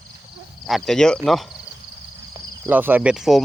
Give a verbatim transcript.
อาจจะเยอะเนาะเราใส่เบ็ดโฟม